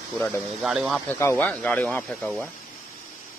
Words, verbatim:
पूरा डैमेज। गाड़ी वहाँ फेंका हुआ है, गाड़ी वहाँ फेंका हुआ है।